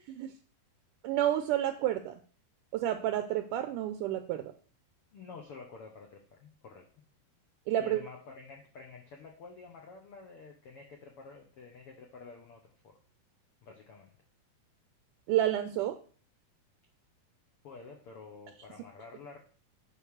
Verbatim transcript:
No uso la cuerda. O sea, para trepar no uso la cuerda. No uso la cuerda para trepar, correcto. Y, la y además para, engan para enganchar la cuerda y amarrarla eh, tenías que trepar, tenías que trepar de alguna otra forma, básicamente. ¿La lanzó? Puede, pero para amarrarla